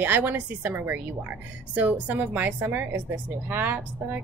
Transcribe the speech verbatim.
I want to see summer where you are. So some of my summer is this new hat that I